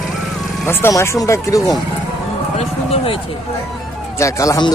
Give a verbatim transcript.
মাছটা মাশরুমটা কিরকম? অনেক সুন্দর হয়েছে। যাক আলহামদুলিল্লাহ।